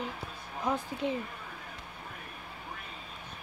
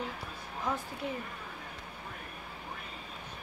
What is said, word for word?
Pause the game.